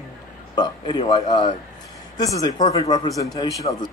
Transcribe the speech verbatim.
Well, anyway, uh, this is a perfect representation of the